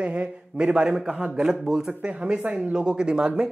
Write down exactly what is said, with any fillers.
हैं, मेरे बारे में कहाँ गलत बोल सकते हैं, हमेशा इन लोगों के दिमाग में